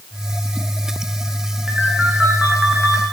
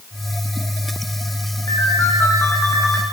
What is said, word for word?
(no speech)